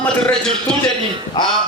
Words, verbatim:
Ama turejuru tuje ni